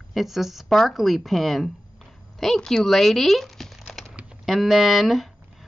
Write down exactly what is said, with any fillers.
It's a sparkly pin. Thank you, lady. And then